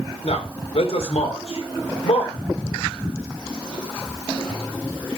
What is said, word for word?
Now, let us march. March!